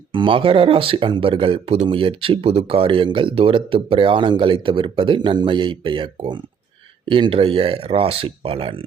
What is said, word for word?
மகர ராசி அன்பர்கள், புது முயற்சி, புது காரியங்கள், தூரத்து பிரயாணங்களை தவிர்ப்பது நன்மையை பயக்கும். இன்றைய ராசி பலன்.